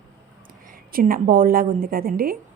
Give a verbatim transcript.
చిన్న బౌల్ లాగా ఉంది కదండి,